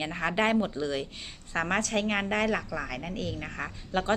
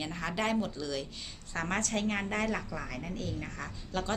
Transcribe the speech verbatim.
นะคะได้หมดเลยสามารถใช้งานได้หลากหลายนั่นเองนะคะแล้วก็